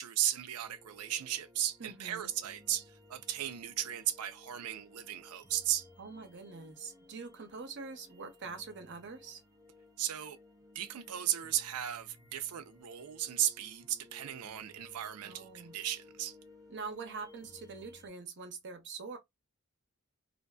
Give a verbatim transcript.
through symbiotic relationships, and Mm-hmm. parasites obtain nutrients by harming living hosts. Oh my goodness. Do composers work faster than others? So, decomposers have different roles and speeds depending on environmental Oh. conditions. Now, what happens to the nutrients once they're absorbed?